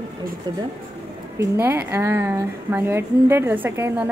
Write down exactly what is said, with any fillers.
എടുത്തത്. പിന്നെ മനുവേട്ടൻ്റെ ഡ്രസ്സൊക്കെ എന്ന് പറഞ്ഞാൽ